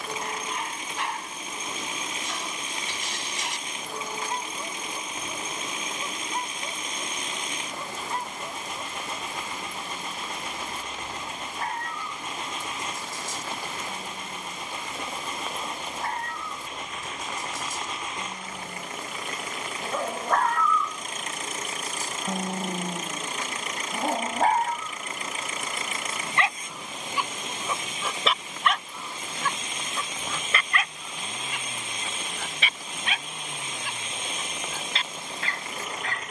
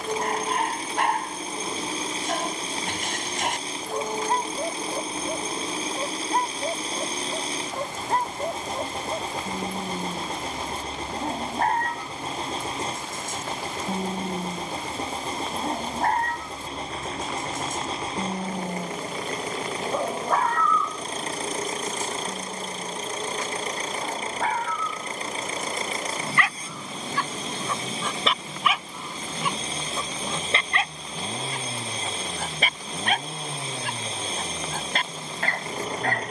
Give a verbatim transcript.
(no speech)